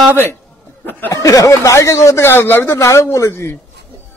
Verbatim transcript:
হবে নায়িকা করতে আসলাম, আমি তো নায়ক বলেছি।